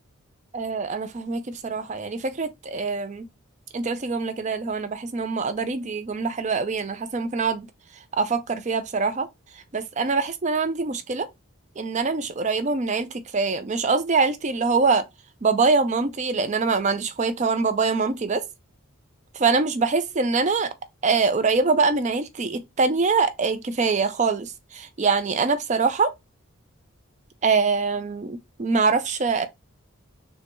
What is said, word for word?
آه، انا فاهماكي بصراحه، يعني فكره آم، انت قلتي جمله كده اللي هو انا بحس ان هم قدري، دي جمله حلوه قوي، انا حاسه إن ممكن اقعد افكر فيها بصراحه. بس انا بحس ان انا عندي مشكله ان انا مش قريبه من عيلتي كفايه. مش قصدي عيلتي اللي هو بابايا ومامتي، لان انا ما ما عنديش اخوات، هو انا بابايا ومامتي بس. فانا مش بحس ان انا آه، قريبه بقى من عيلتي التانية آه، كفايه خالص. يعني انا بصراحه آم، معرفش.